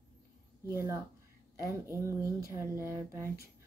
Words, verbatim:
yellow, and in winter their branches